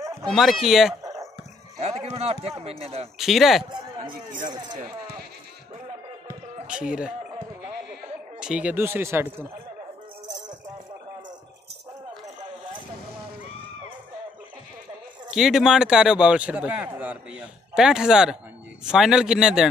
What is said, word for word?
उम्र की है? तकरीबन आठ एक महीने का। खीर है? हाँ जी खीरा बच्चा खीर है। ठीक है दूसरी साइड को की डिमांड कर रहे हो बाबल शेर भाई? पैंठ हजार रुपया। पैंठ हजार फाइनल कितने देना?